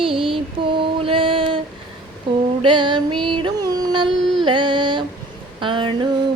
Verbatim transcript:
போல கூடமிடும் நல்ல அணு